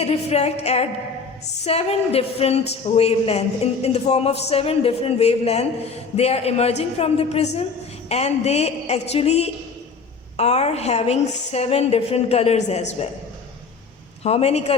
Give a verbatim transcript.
refract at seven different wavelengths, in, in the form of seven different wavelengths. They are emerging from the prism, and they actually are having seven different colors as well. How many colors?